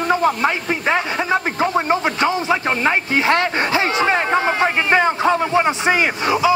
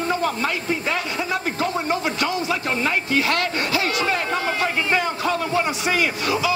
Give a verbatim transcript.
You know I might be that, and I be going over domes like your Nike hat. Hey, Smack, I'ma break it down, calling what I'm seeing. Oh.